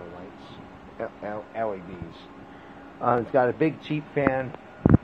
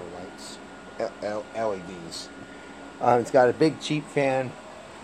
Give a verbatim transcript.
lights, L E Ds. Um, it's got a big cheap fan.